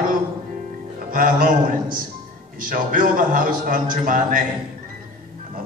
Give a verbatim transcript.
of thy loins. He shall build a house unto my name.